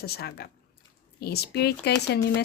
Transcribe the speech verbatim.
sa sagap. I-spirit guys, send me message.